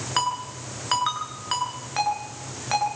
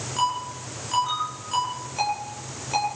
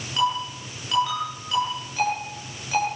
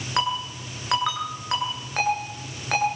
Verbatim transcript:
(no speech)